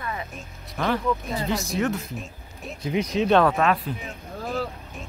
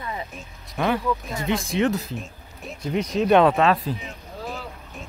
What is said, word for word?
Ah, Hã? De vestido, filho. De vestido ela tá, filho.